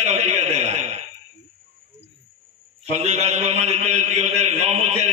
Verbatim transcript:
From the